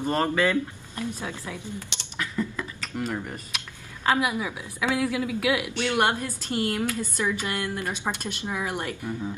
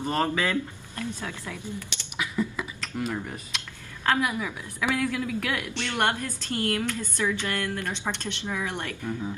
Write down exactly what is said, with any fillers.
Vlog, babe? I'm so excited. I'm nervous. I'm not nervous. Everything's gonna be good. We love his team, his surgeon, the nurse practitioner, like, mm-hmm.